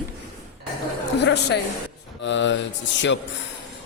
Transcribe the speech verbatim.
Грошей. Щоб